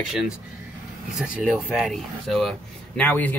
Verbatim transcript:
He's such a little fatty. So uh, now he's gonna